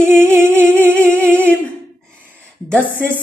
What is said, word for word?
Das ist